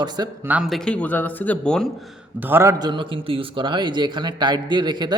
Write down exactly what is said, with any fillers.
Forcep নাম দেখেই বোঝা যাচ্ছে যে বোন ধরার জন্য কিন্তু ইউজ করা হয়। এই যে এখানে টাইট দিয়ে রেখে দেয়